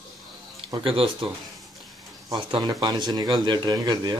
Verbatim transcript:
Okay दोस्तों, pasta हमने पानी से निकाल दिया, ड्रेन कर दिया।